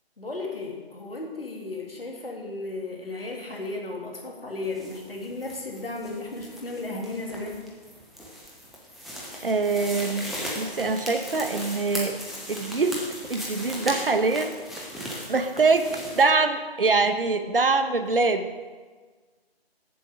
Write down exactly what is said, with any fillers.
بقولك ايه، هو انت شايفة ال- العيال حاليا او الاطفال حاليا محتاجين نفس الدعم اللي احنا شفناه من اهالينا زمان؟ آم، بصي انا شايفه ان الجيل الجديد ده حاليا محتاج دعم، يعني دعم بلاد.